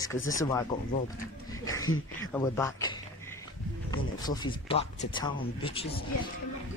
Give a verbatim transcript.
Because this is why I got robbed. And we're back. Innit? Fluffy's back to town, bitches. Yeah.